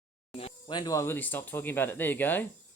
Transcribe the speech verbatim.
When do I really stop talking about it? There you go.